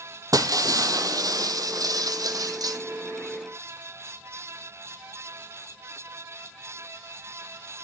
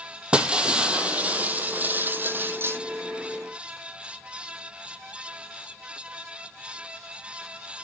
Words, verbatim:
(no speech)